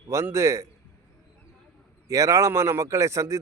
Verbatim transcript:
வந்து ஏராளமான மக்களை சந்தித்து